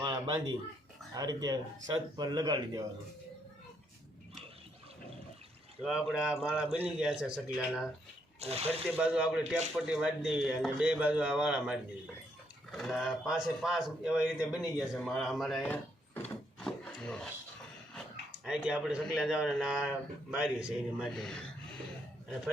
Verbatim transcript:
માળા બાંધી આ રીતે છત પર લગાડી દેવાનું। તો આપણે આ માળા બની ગયા છે સકલાના અને ફરતી બાજુ આપણે ટેપ પટ્ટી મારી દઈએ અને બે બાજુ આ વાળા મારી દઈએ એટલે પાંચે પાંચ એવી રીતે બની ગયા છે માળા અમારે અહીંયા। અહીંથી આપણે સકલા જવાના બારી છે એની માટે।